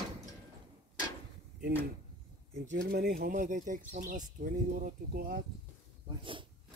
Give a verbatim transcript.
In in Germany, how much they take from us? twenty euro to go out.